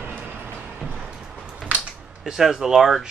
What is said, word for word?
This has the large